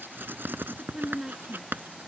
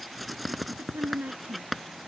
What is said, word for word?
Number nineteen.